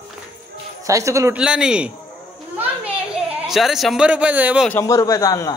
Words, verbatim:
Size तुका लुटला नी. अरे शंभर रुपयाचा आहे भाऊ, शंभर रुपयाचा आणला.